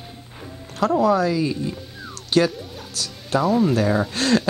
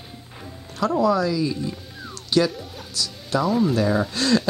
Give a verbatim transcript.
How do I get down there?